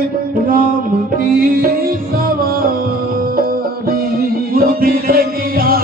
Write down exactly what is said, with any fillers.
राम की सवारी।